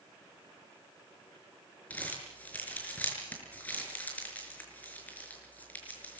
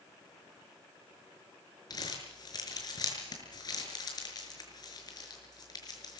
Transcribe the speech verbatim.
(no speech)